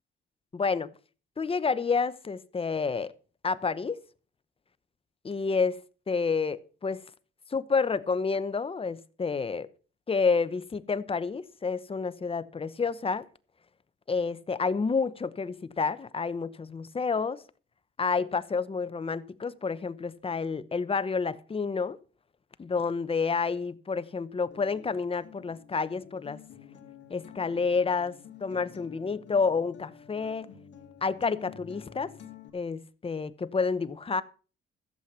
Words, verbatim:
Bueno, tú llegarías, este, a París y, este, pues, súper recomiendo, este, que visiten París. Es una ciudad preciosa. Este, hay mucho que visitar, hay muchos museos, hay paseos muy románticos. Por ejemplo, está el, el barrio latino, donde hay, por ejemplo, pueden caminar por las calles, por las escaleras, tomarse un vinito o un café. Hay caricaturistas, este, que pueden dibujar.